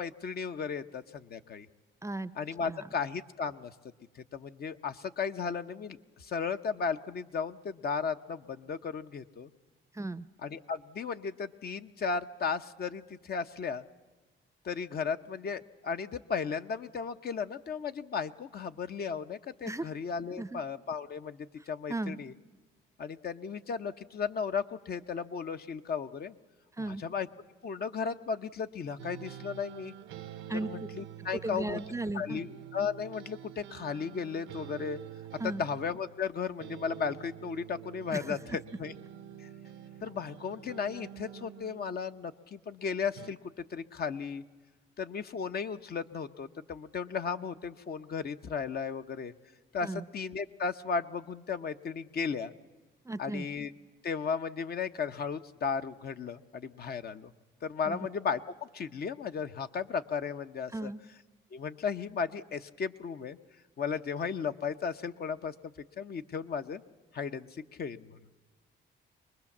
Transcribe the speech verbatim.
मैत्रिणी वगैरे येतात संध्याकाळी आणि माझं अच्छा. काहीच काम नसतं तिथे. तर म्हणजे असं काही झालं नाही, मी सरळ त्या बाल्कनीत जाऊन ते दार आतनं बंद करून घेतो हां. आणि अगदी म्हणजे त्या तीन चार तास जरी तिथे असल्या, तरी घरात म्हणजे आणि ते पहिल्यांदा मी तेव्हा केलं ना, तेव्हा माझी बायको घाबरली अहो, नाही का. ते घरी आले पा पाहुणे म्हणजे तिच्या हां. मैत्रिणी आणि त्यांनी विचारलं, की "तुझा नवरा कुठे आहे? त्याला बोलवशील का?" वगैरे. हां. माझ्या बायकोनी पूर्ण घरात बघितलं, तिला काही दिसलं नाही मी. तर आणि म्हटली, कुठे "नाही कुठे का हो गायब बहुतेक झाले खाली" का? अ, नाही म्हटलं, "कुठे खाली गेलेत वगैरे." आता हां. दहाव्या मजल्यावर घर म्हणजे मला बाल्कनीतनं उडी टाकूनही बाहेर जाता येत नाही. तर बायको म्हटली, "नाही इथेच होते मला नक्की, पण गेले असतील कुठेतरी खाली." तर मी फोनही उचलत नव्हतो. तर ते ते म्हटले, "हां, बहुतेक फोन घरीच राहिलाय वगैरे." तर असं हां. तीन एक तास वाट बघून त्या मैत्रिणी गेल्या अच्छा. आणि तेव्हा म्हणजे मी नाही का हळूच दार उघडलं आणि बाहेर आलो. तर मला हं. म्हणजे बायको खूप चिडली हां माझ्यावर. हा काय प्रकार आहे म्हणजे असं. हां. मी म्हटलं, "ही माझी एस्केप रूम आहे. मला जेव्हाही लपायचं असेल कोणापासून पेक्षा मी इथे येऊन माझं हाइड एंड सीक खेळीन म्हणून."